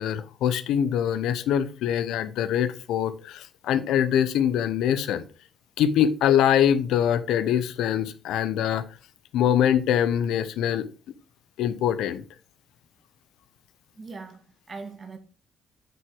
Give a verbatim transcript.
hosting the national flag at the Red Fort and addressing the nation, keeping alive the traditions and the momentum national important. Yeah, and another